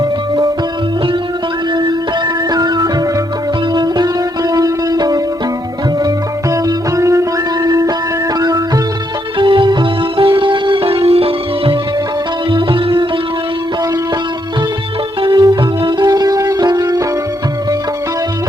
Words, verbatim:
(no speech)